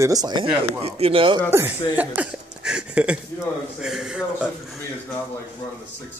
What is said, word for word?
It's like, hey, yeah, well, you know. It's not the same. It's, you know what I'm saying? The fellowship for me is not like running a six